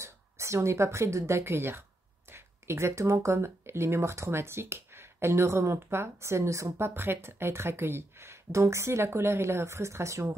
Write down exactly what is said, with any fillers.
si on n'est pas prêt d'accueillir. Exactement comme les mémoires traumatiques, elles ne remontent pas si elles ne sont pas prêtes à être accueillies. Donc si la colère et la frustration